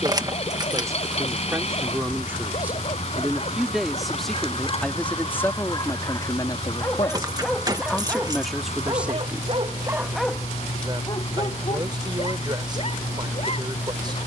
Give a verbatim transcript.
placed between the French and Roman troops, and in a few days subsequently I visited several of my countrymen at their request, with concert measures for their safety. Then I close to your address and reply to their request.